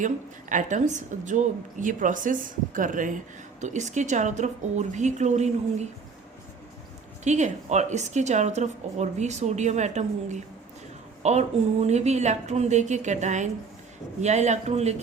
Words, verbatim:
atoms जो ये process कर रहे हैं, तो इसके चारों तरफ और भी क्लोरीन होंगी, ठीक है, और इसके चारों तरफ और भी सोडियम एटम होंगे, और उन्होंने भी इलेक्ट्रॉन देके कैटायन या इलेक्ट्रॉन लेके